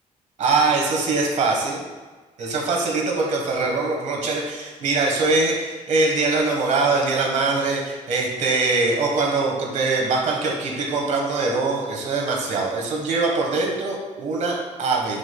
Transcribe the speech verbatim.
Ah, eso sí es fácil. Eso es facilito porque el Ferrero Rocher, mira, eso es el día de la enamorada, el día de la madre, este, o cuando te vas para el kiosquito y compras uno de dos, eso es demasiado. Eso lleva por dentro una ave.